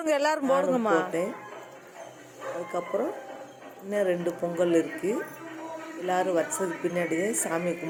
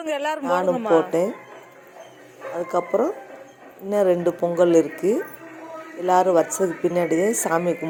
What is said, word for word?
எல்லாரும் போட்டேன். அதுக்கப்புறம் இன்னும் ரெண்டு பொங்கல் இருக்குது. எல்லோரும் வச்சதுக்கு பின்னாடியே சாமி கும்பிட்டு